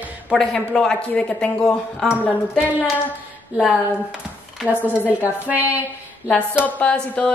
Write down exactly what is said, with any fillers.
Por ejemplo, aquí de que tengo um, la Nutella, la, las cosas del café, las sopas y todo